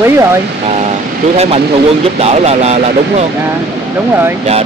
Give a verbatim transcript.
Quý rồi. À, chú thấy mạnh thường quân giúp đỡ là là là đúng không? À, đúng rồi. Dạ.